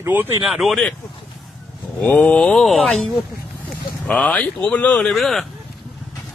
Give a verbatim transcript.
ดูสินะดูดิโอ้ไอ้ตัวเบลอเลยไหมเนี่ย